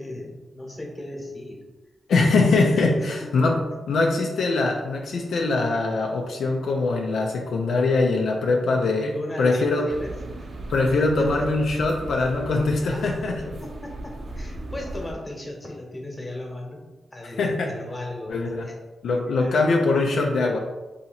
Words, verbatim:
No sé qué decir. No, no existe la, no existe la opción como en la secundaria y en la prepa de Ninguna de las prefiero, anteriores. prefiero tomarme un shot para no contestar. Puedes tomarte el shot si lo tienes ahí a la mano. Adelante, lo valgo, dice. Lo, lo cambio por un shot de agua.